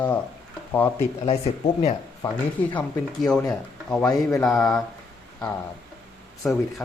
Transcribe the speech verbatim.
ก็พอติดอะไรเสร็จปุ๊บเนี่ยฝั่งนี้ที่ทำเป็นเกลียวเนี่ยเอาไว้เวลาเซอร์วิส